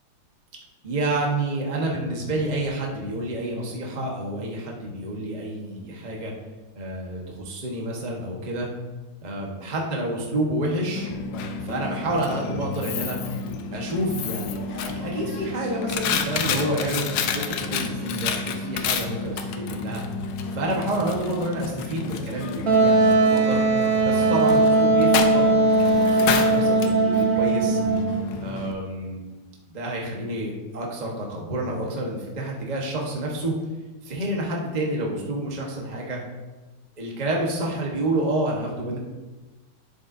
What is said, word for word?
يعني أنا بالنسبة لي أي حد بيقول لي أي نصيحة أو أي حد بيقول لي أي حاجة آآ تخُصّني مثلًا أو كده، آآ حتى لو أسلوبه وِحِش، فأنا باحاول على قد ما أقدر إن أنا أشوف يعني أكيد في حاجة مثلًا في الكلام اللي هو قاله ده أكيد في حاجة ممكن أستفيد منها، فأنا باحاول على قد ما أقدر إن أنا أستفيد من الكلام اللي بيتقال لي على قد ما أقدر، بس طبعًا الأسلوب بيفرق طبعًا، يعني أنا مثلًا أسلوبي كويس، آمم ده هيخلّيني أكثر تقبُّلًا أو أكثر انفتاحًا تجاه الشخص نَفْسه، في حين إن حد تاني لو أسلوبه مش أحسن حاجة، الكلام الصح اللي بيقوله آه، أنا هاخده منّك